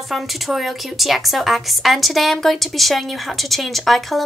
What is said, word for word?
From Tutorial Cute T X O X, and today I'm going to be showing you how to change eye color